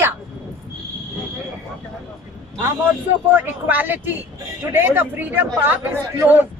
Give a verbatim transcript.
I'm also for equality. Today the Freedom Park is closed.